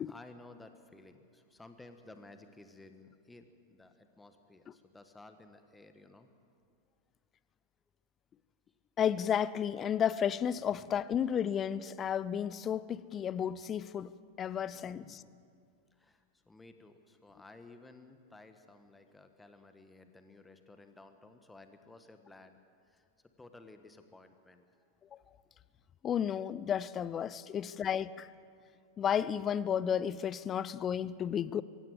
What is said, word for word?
I know that feeling. So sometimes the magic is in, in the atmosphere. So the salt in the air, you know. Exactly, and the freshness of the ingredients. I have been so picky about seafood ever since. So me too. So I even tried some like a calamari at the new restaurant downtown. So and it was a bland. So totally disappointment. Oh no, that's the worst. It's like, why even bother if it's not going to be good?